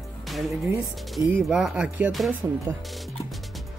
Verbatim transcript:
el gris, y va aquí atrás, ¿dónde está?